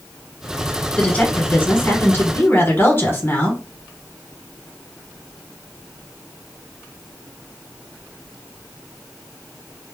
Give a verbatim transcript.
The detective business happened to be rather dull just now.